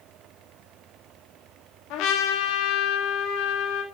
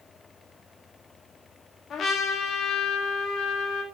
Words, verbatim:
(no speech)